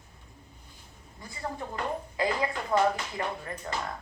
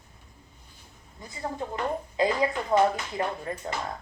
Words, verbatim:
무지성적으로 에이엑스 더하기 B라고 노렸잖아.